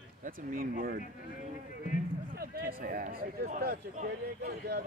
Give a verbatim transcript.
That's a mean word. Can't say ass. Just touch it, kid. You ain't gonna